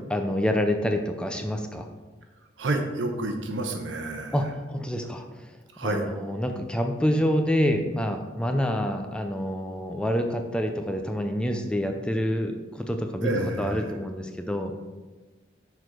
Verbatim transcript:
あの、やられたりとかしますか？はい、よく行きますね。あ、本当ですか。あはい。の、なんかキャンプ場で、まあ、マナー、あの、悪かったりとかで、たまにニュースでやってることとかえ見たことあると思うんえ。ですけど、